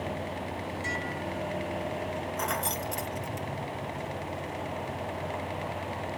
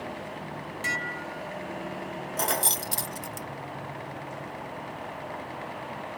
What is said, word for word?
(no speech)